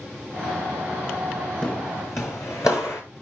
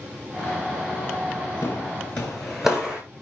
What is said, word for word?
(no speech)